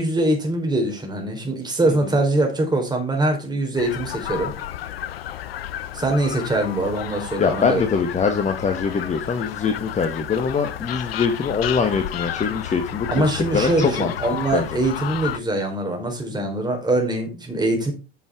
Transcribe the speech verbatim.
Yüz yüze eğitimi bir de düşün hani. Şimdi ikisi arasında tercih yapacak olsam ben her türlü yüz yüze eğitimi seçerim. Sen neyi seçerdin bu arada, onu da söyle. Ya ben de tabii ki her zaman tercih edebiliyorsam yüz yüze eğitimi tercih ederim ama yüz yüze eğitimi online eğitimden çevrimiçi eğitimde ama şimdi şöyle çok mantıklı. Online eğitimin de güzel yanları var. Nasıl güzel yanları var? Örneğin şimdi eğitim